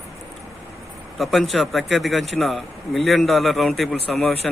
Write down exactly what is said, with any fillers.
ప్రపంచ ప్రఖ్యాతిగాంచిన million dollar round table సమావేశాన్ని